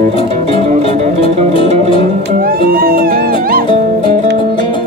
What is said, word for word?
(no speech)